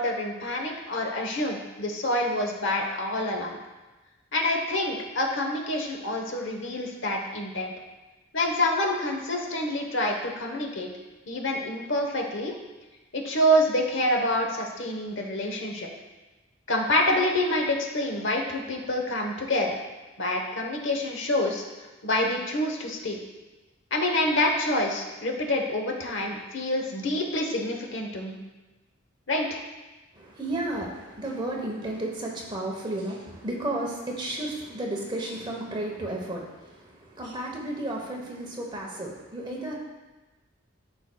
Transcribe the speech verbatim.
didn't panic or assume the soil was bad all along. And I think a communication also reveals that intent. When someone consistently tries to communicate, even imperfectly, it shows they care about sustaining the relationship. Compatibility might explain why two people come together, but communication shows why they choose to stay. I mean, and that choice, repeated over time, feels deeply significant to me. Right? Yeah, the word intent is such powerful, you know, because it shifts the discussion from trait to effort. Compatibility often feels so passive. You either